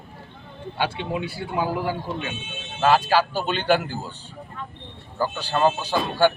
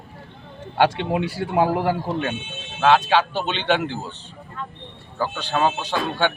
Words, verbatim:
আজকে মনীষীতে মাল্যদান করলেন না, আজকে আত্মবলিদান দিবস। ডক্টর শ্যামাপ্রসাদ মুখার্জি